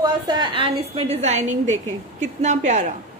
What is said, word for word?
हुआ सा, एंड इसमें डिजाइनिंग देखें कितना प्यारा।